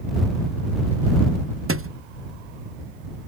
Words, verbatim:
(no speech)